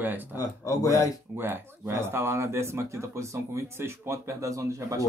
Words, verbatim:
Goiás, tá? Ah, ó o Goiás. O Goiás. O Goiás tá lá na décima quinta posição com vinte e seis pontos, perto da zona de rebaixamento.